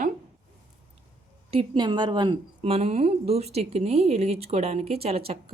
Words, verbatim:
tip number one, మనము ధూప్ స్టిక్ని వెలిగించుకోవడానికి చాలా చక్కగా